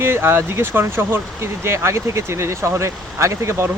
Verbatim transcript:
জিজ্ঞেস করেন শহরকে যে আগে থেকে চেনে, যে শহরে আগে থেকে বড়